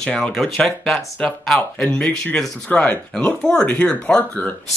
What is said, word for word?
channel. Go check that stuff out and make sure you guys subscribe and look forward to hearing Parker